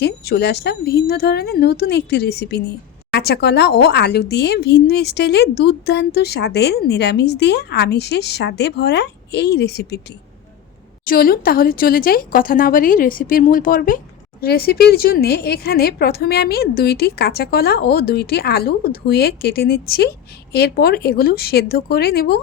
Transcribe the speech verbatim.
দিন চলে আসলাম ভিন্ন ধরনের নতুন একটি রেসিপি নিয়ে। কাঁচা কলা ও আলু দিয়ে ভিন্ন স্টাইলে দুর্দান্ত স্বাদের নিরামিষ দিয়ে আমিষের স্বাদে ভরা এই রেসিপিটি। চলুন তাহলে চলে যাই কথা না বাড়িয়ে রেসিপির মূল পর্বে। রেসিপির জন্য এখানে প্রথমে আমি দুইটি কাঁচা কলা ও দুইটি আলু ধুয়ে কেটে নিচ্ছি। এরপর এগুলো সেদ্ধ করে নেব